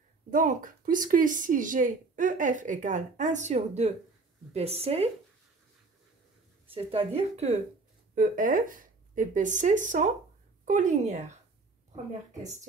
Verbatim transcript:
Donc, puisque ici j'ai E F égale un sur deux B C, c'est-à-dire que E F et B C sont collinéaires. Première question.